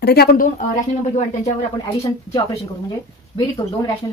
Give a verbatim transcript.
आता इथे आपण दोन रॅशनल नंबर घेऊ आणि त्यांच्यावर आपण ऍडिशनचे ऑपरेशन करू, म्हणजे बेरीज करू. दोन रॅशनल